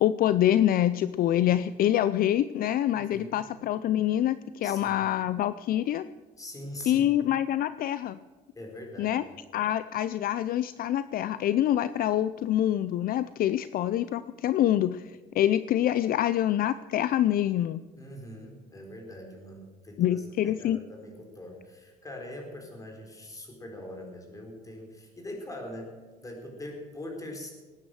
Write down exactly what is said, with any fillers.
o poder, né? Tipo, ele é, ele é o rei, né? Mas ele passa para outra menina, que é Sim, uma valquíria, sim, e, sim, mas é na Terra, é verdade. né? A Asgardian está na Terra. Ele não vai para outro mundo, né? Porque eles podem ir para qualquer mundo. Ele cria Asgardian na Terra mesmo. Uhum, é verdade, mano. Tem Por toda isso essa que ele pegada se. também com o Thor. Cara, é um personagem super da hora mesmo. Eu tenho. E daí, claro, né? da- Por ter, por ter